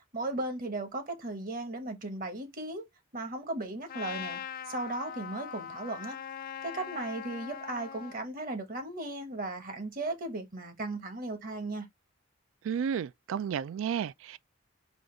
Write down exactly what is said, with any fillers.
Mỗi bên thì đều có cái thời gian để mà trình bày ý kiến mà không có bị ngắt lời nè, sau đó thì mới cùng thảo luận á. Cái cách này thì giúp ai cũng cảm thấy là được lắng nghe và hạn chế cái việc mà căng thẳng leo thang nha. Ừm, công nhận nha.